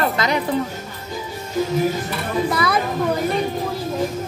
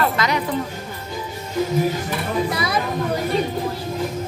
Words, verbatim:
Tarik tuh.